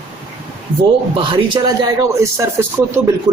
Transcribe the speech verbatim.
वो बाहरी चला जाएगा, वो इस सरफेस को तो बिल्कुल